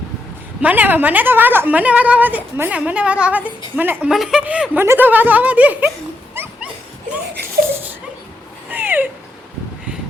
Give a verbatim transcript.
મને મને તો વારો મને વારો આવવા દે મને મને વારો આવવા દે મને મને મને તો વારો આવવા દે